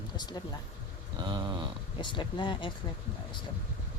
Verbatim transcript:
Slip là. Ờ. Slip là, slip là, slip.